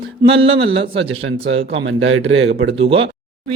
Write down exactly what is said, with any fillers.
നല്ല നല്ല സജഷൻസ് കമൻ്റായിട്ട് രേഖപ്പെടുത്തുക.